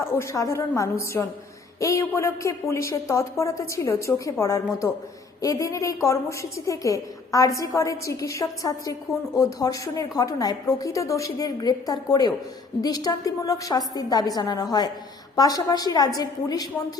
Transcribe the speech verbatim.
ও সাধারণ মানুষজন। এই উপলক্ষে পুলিশের তৎপরতা ছিল চোখে পড়ার মতো। এদিনের এই কর্মসূচি থেকে আরজি করের চিকিৎসক ছাত্রী খুন ও ধর্ষণের ঘটনায় প্রকৃত দোষীদের গ্রেপ্তার করেও দৃষ্টান্তমূলক শাস্তির দাবি জানানো হয়। পাশাপাশি রাজ্যের পুলিশ মন্ত্রী